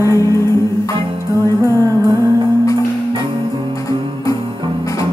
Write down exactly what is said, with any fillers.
thôi bơ vơ.